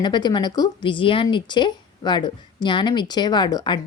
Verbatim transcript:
గణపతి మనకు విజయాన్ని ఇచ్చేవాడు, జ్ఞానం ఇచ్చేవాడు.